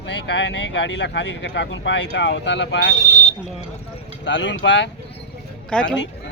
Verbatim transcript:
नाही काय नाही, गाडीला खाली टाकून पहा, इथं अवताला पहा, चालून पहा काय